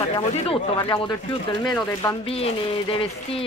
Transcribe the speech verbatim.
Parliamo di tutto, parliamo del più, del meno, dei bambini, dei vestiti.